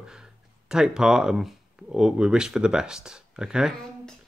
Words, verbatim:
take part and or we wish for the best, okay? And